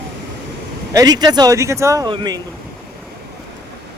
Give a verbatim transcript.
এদিকটা চ ওইদিকে চ ওই মেইন